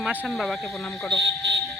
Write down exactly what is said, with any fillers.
মাসান বাবাকে প্রণাম করো।